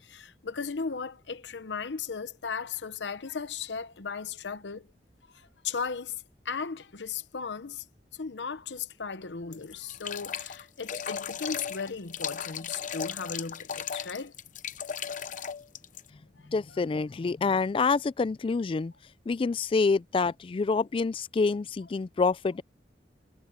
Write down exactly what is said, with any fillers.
Because you know what? It reminds us that societies are shaped by struggle, choice, and response, so not just by the rulers. So it, it becomes very important to have a look at it, right? Definitely. And as a conclusion, we can say that Europeans came seeking profit